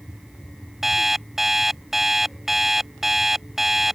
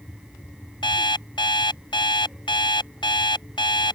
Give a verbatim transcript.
(no speech)